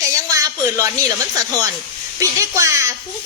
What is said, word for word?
แต่ยังว่าเปิดหลอดนี่แล้วมันสะท้อนปิดดีกว่าฟุ้ง